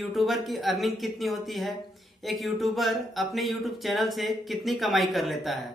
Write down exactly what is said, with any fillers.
YouTuber की earning कितनी होती है, एक यूट्यूबर अपने यूट्यूब चैनल से कितनी कमाई कर लेता है।